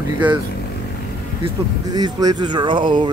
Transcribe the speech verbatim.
You guys, these these places are all over.